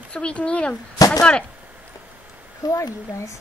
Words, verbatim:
so we can eat them. I got it. Who are you guys?